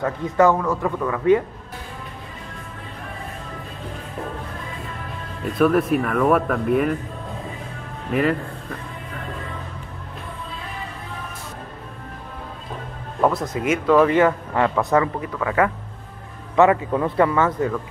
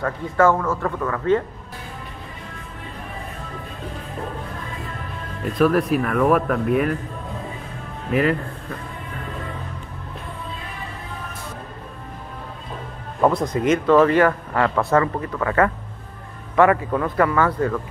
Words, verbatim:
Aquí está una, otra fotografía. El son de Sinaloa también. Miren. Vamos a seguir todavía a pasar un poquito para acá para que conozcan más de lo